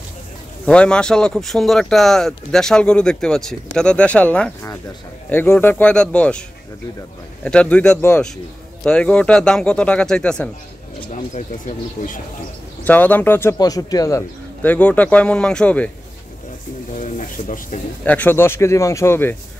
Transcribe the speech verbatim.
ভাই মাশাআল্লাহ খুব সুন্দর একটা দেশাল গরু দেখতে পাচ্ছি। এটা তো দেশাল না? হ্যাঁ দেশাল। এই গরুটার কয় দাঁত বয়স? এটা দুই দাঁত ভাই। এটার দুই দাঁত বয়স। তো এই গরুটার দাম কত টাকা চাইতেছেন? দাম চাইতেছি আপনি পঁয়ষট্টি। চাওয়া দামটা হচ্ছে পঁয়ষট্টি হাজার। তো এই গরুটা কয় মণ মাংস হবে? একশো দশ কেজি। একশো দশ কেজি মাংস হবে।